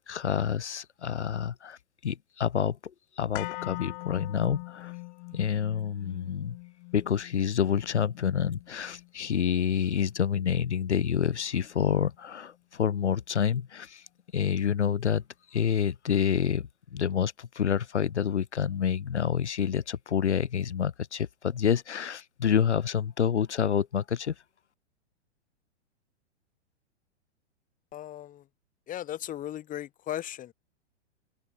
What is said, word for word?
has uh, i- about about Khabib right now, um, because he's double champion and he is dominating the U F C for for more time. Uh, you know that uh, the the most popular fight that we can make now is Ilya Topuria against Makachev. But yes, do you have some thoughts about Makachev? Um, yeah, that's a really great question.